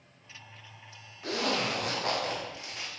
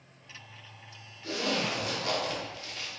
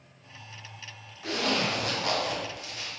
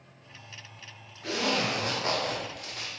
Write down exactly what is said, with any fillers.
(no speech)